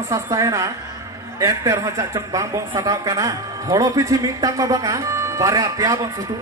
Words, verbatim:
Sastayana enter hocak cembang bong sadap kana holo pici mintang mabanga barya pia bong sutu